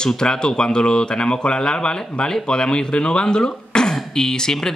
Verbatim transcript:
sustrato cuando lo tenemos con las larvas, ¿vale? ¿Vale? Podemos ir renovándolo y siempre